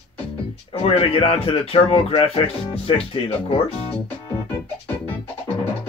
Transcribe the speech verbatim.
And we're going to get on to the TurboGrafx sixteen, of course.